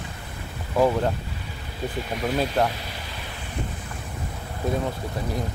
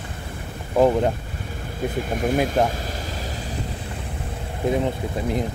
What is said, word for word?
obra que se comprometa. Esperemos que también